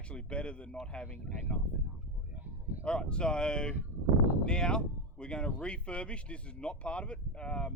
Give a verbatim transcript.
actually better than not having enough. All right, so now we're going to refurbish. This is not part of it. Um,